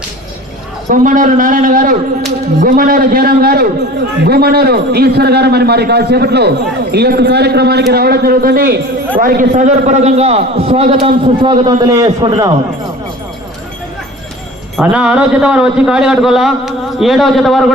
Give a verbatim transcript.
కొమ్మనూరు నారాయణ గారు, గుమ్మనూరు జయరాం గారు, గుమ్మనూరు ఈశ్వర్ గారు మరి మరి కాసేపట్లో ఈ యొక్క కార్యక్రమానికి రావడం జరుగుతుంది. వారికి సదర్పూర్వకంగా స్వాగతం సుస్వాగతం తెలియజేసుకుంటున్నాం. అన్న ఆరో జత వారు వచ్చి కాడి కట్టుకోవాలా, ఏడవ జత వారు